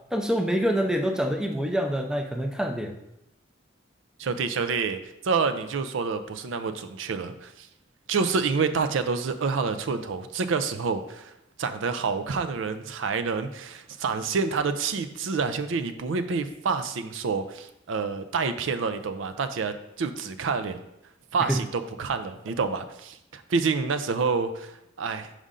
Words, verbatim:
但只有每一个人的脸都长得一模一样的，那你可能看脸。兄弟兄弟，这你就说的不是那么准确了，就是因为大家都是二号的出头，这个时候长得好看的人才能展现他的气质啊，兄弟，你不会被发型所呃带偏了，你懂吗？大家就只看脸，发型都不看了，你懂吗？毕竟那时候，哎，